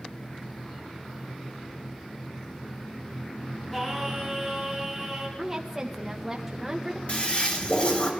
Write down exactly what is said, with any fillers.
I had sense enough left to run for the...